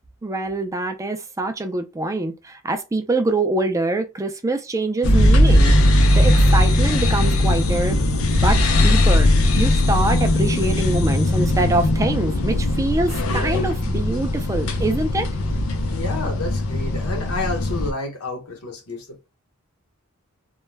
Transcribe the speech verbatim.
Well, that is such a good point. As people grow older, Christmas changes meaning. The excitement becomes quieter but deeper. You start appreciating moments instead of things, which feels kind of beautiful, isn't it? Yeah, that's great. And I also like how Christmas gives the